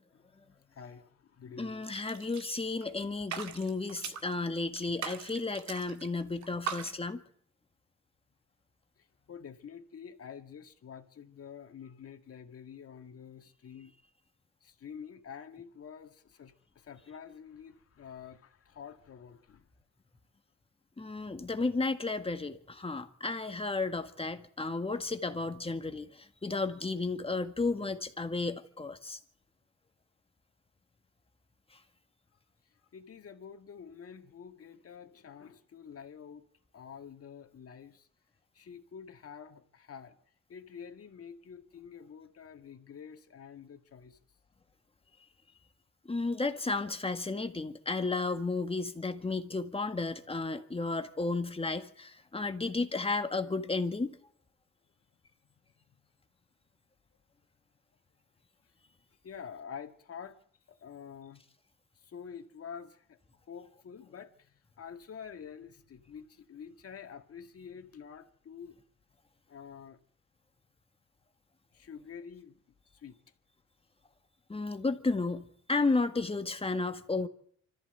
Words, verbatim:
Hi, good evening. Mm, have you seen any good movies uh, lately? I feel like I'm in a bit of a slump. Oh, definitely. I just watched the Midnight Library on the stream streaming, and it was sur- surprisingly uh, thought provoking. Mm, the Midnight Library, huh? I heard of that. Uh, what's it about generally, without giving uh, too much away, of course? It is about the woman who get a chance to live out all the lives she could have had. It really make you think about her regrets and the choices. Mm, that sounds fascinating. I love movies that make you ponder uh, your own life. Uh, did it have a good ending? Yeah, I thought uh, so. It was h- hopeful, but also a realistic, which which I appreciate. Not too uh, sugary sweet. Mm, good to know. I'm not a huge fan of